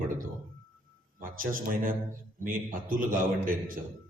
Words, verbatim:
पडतो. मागच्याच महिन्यात मी अतुल गावंडेंचं